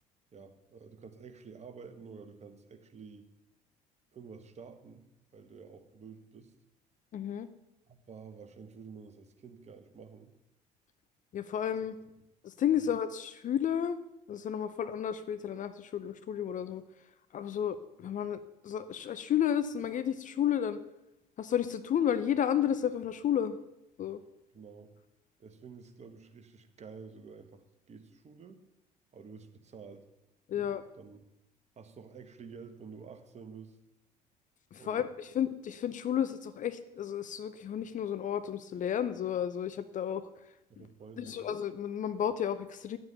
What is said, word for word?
Ja, äh, du kannst actually arbeiten oder du kannst actually irgendwas starten, weil du ja auch wild bist. Mhm. Aber wahrscheinlich würde man das als Kind gar nicht machen. Ja, vor allem, das Ding ist auch als Schüler, das ist ja nochmal voll anders später, danach der Schule, im Studium oder so. Aber so, wenn man so als Schüler ist und man geht nicht zur Schule, dann hast du nichts zu tun, weil jeder andere ist einfach in der Schule. So. Genau. Deswegen ist es, glaube ich, richtig geil, so einfach, geh zur Schule, aber du wirst bezahlt. Ja. Und dann hast du auch actually Geld, wenn du achtzehn bist. Vor allem, Und ich finde, ich finde Schule ist jetzt auch echt, also ist wirklich auch nicht nur so ein Ort, um es zu lernen. So. Also ich habe da auch, deine Freunde und so. also man, man baut ja auch extrem